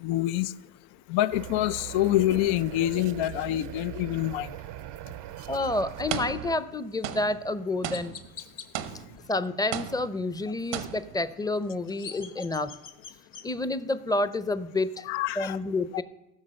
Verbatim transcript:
movies, but it was so visually engaging that I didn't even mind. Uh, I might have to give that a go then. Sometimes a visually spectacular movie is enough, even if the plot is a bit convoluted.